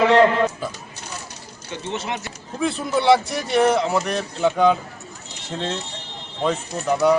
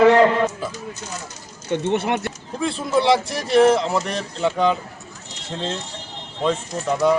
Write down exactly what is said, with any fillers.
তো যুব সমাজ খুবই সুন্দর লাগছে যে আমাদের এলাকার ছেলে বয়স্ক দাদা